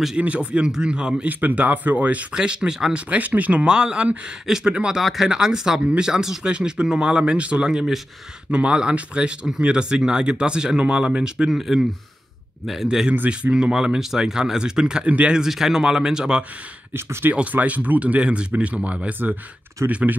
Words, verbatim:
mich eh nicht auf ihren Bühnen haben. Ich bin da für euch. Sprecht mich an, sprecht mich normal an. Ich bin immer da, keine Angst haben, mich anzusprechen. Ich bin ein normaler Mensch, solange ihr mich normal ansprecht und mir das Signal gibt, dass ich ein normaler Mensch bin, in, in der Hinsicht, wie ein normaler Mensch sein kann. Also ich bin in der Hinsicht kein normaler Mensch, aber ich bestehe aus Fleisch und Blut. In der Hinsicht bin ich normal, weißt du. Natürlich bin ich